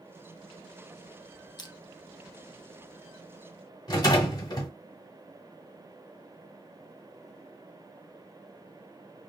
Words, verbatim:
(no speech)